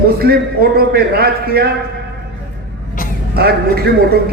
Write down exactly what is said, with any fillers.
मुस्लिम वोटों पे राज किया, आज मुस्लिम वोटों